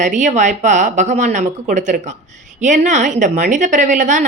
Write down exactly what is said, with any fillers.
நிறைய வாய்ப்பாக பகவான் நமக்கு கொடுத்துருக்கான். ஏன்னா இந்த மனித பிறவியில் தான்